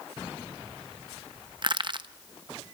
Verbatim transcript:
(no speech)